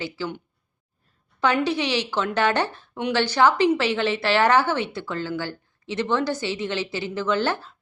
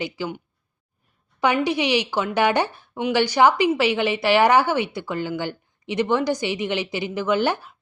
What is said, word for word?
கிடைக்கும். பண்டிகையை கொண்டாட உங்கள் ஷாப்பிங் பைகளை தயாராக வைத்துக் கொள்ளுங்கள். இதுபோன்ற செய்திகளை தெரிந்து கொள்ள